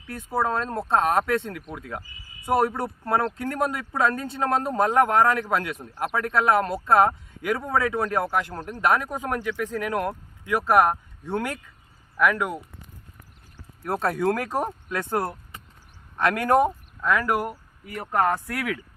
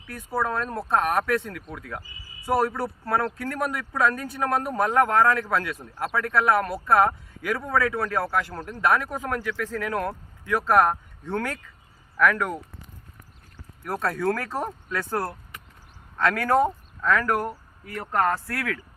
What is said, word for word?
తీసుకోవడం అనేది మొక్క ఆపేసింది పూర్తిగా. సో ఇప్పుడు మనం కింది మందు ఇప్పుడు అందించిన మందు మళ్ళీ వారానికి పనిచేస్తుంది. అప్పటికల్లా ఆ మొక్క ఎరుపు పడేటువంటి అవకాశం ఉంటుంది. దానికోసం అని చెప్పేసి నేను ఈ యొక్క హ్యూమిక్ అండ్ ఈ యొక్క హ్యూమిక్ ప్లస్ అమినో అండ్ ఈ యొక్క సీవిడ్